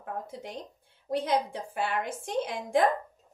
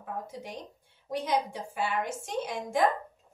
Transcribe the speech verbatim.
about today. We have the Pharisee and the